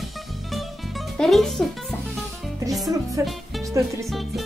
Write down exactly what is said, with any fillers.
Трясутся. Трясутся? Что трясутся?